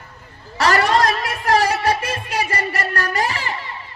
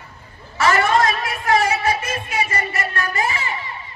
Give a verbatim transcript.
और उन्नीस सौ इकतीस के जनगणना में